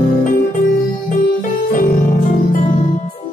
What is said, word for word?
(no speech)